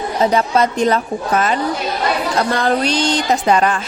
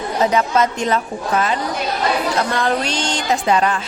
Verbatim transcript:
dapat dilakukan melalui tes darah.